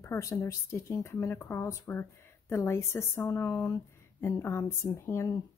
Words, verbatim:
purse, and there's stitching coming across where the lace is sewn on, and um, some hand